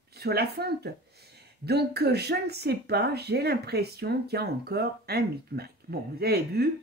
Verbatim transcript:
sur la fonte. Donc, je ne sais pas, j'ai l'impression qu'il y a encore un micmac. Bon, vous avez vu,